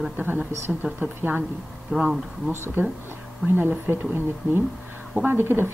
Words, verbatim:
ما اتفقنا في السنتر تاب في عندي جراوند في النص كده، وهنا لفاته ان اتنين، وبعد كده